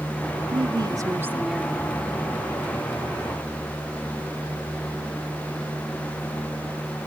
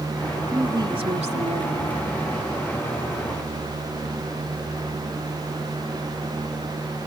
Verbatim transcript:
Maybe it's worse than that.